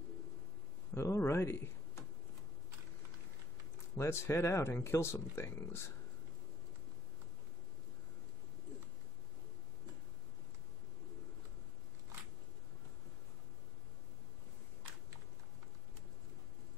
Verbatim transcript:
Alrighty. Let's head out and kill some things.